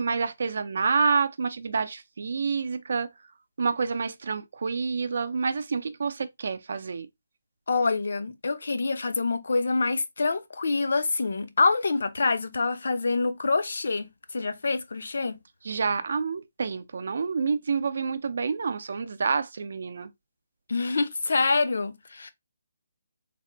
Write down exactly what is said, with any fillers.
mais artesanato, uma atividade física, uma coisa mais tranquila, mas assim, o que que você quer fazer? Olha, eu queria fazer uma coisa mais tranquila, assim. Há um tempo atrás eu estava fazendo crochê. Você já fez crochê? Já há um tempo, não me desenvolvi muito bem não, eu sou um desastre menina. Sério?